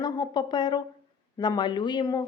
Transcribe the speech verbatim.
паперу намалюємо